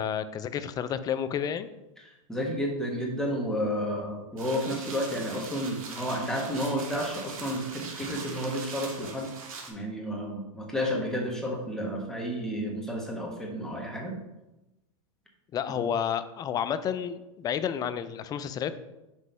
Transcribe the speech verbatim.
آه، كذكي في اختيارات افلام وكده يعني. ذكي جدا جدا و... وهو في نفس الوقت يعني اصلا هو انت عارف ان هو ما طلعش اصلا فكره فكرة ان هو ضيف شرف لحد، يعني ما, ما طلعش قبل كده ضيف شرف ل- في اي مسلسل او فيلم او اي حاجه. لا هو هو عامه، بعيدا عن الافلام والمسلسلات،